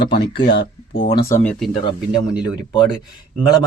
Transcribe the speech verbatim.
പണിക്ക് പോണ സമയത്ത് എൻ്റെ റബ്ബിൻ്റെ മുന്നിൽ ഒരുപാട് നിങ്ങളെ